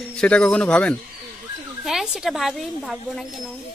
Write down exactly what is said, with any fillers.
সেটা কখনো ভাবেন? হ্যাঁ, সেটা ভাবি, ভাববো না কেন।